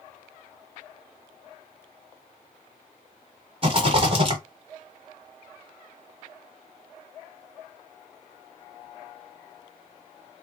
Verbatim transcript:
(no speech)